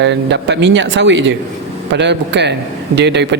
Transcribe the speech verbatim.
dapat minyak sawit je, padahal bukan, dia daripada